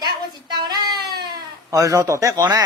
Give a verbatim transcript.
Dạ, tôi chỉ tao đó. Rồi rồi tổ tết có nè.